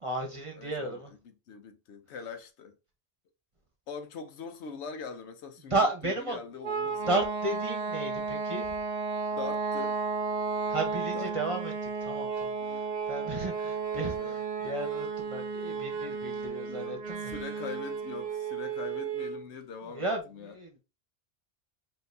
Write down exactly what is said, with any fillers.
Acilin diğer Evet adımı. bitti bitti. Telaştı. Abi çok zor sorular geldi. Mesela Da sünger boru benim o geldi. Onu nasıl dart dediğim neydi peki? darttı. Ha bilince Dart. devam ettik. Tamam tamam. Ben bir, bir an unuttum ben. Bir bir bildiriyor zannettim de. Süre kaybet yok. Süre kaybetmeyelim diye devam Ya ettim ya.